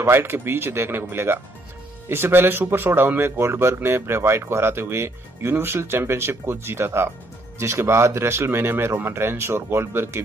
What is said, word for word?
White के बीच देखने को मिलेगा। इससे पहले सुपर शोडाउन में गोल्डबर्ग ने ब्रे व्हाइट को हराते हुए यूनिवर्सल चैंपियनशिप को जीता था, जिसके बाद रेसलमेनिया में रोमन रेंस और गोल्डबर्ग के